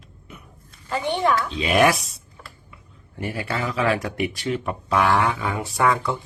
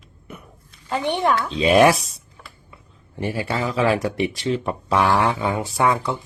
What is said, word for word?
อันนี้เหรอ yes อันนี้ไทก้าก็กำลังจะติดชื่อป๊าป๊ากำลังสร้างเก้า